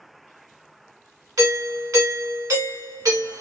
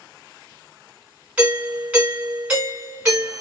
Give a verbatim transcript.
(no speech)